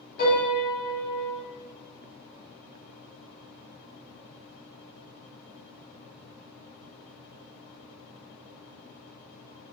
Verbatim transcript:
(no speech)